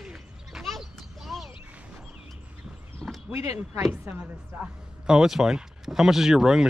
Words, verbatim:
We didn't price some of this stuff. Oh, it's fine. How much is your rowing machine?